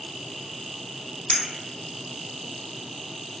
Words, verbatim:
(no speech)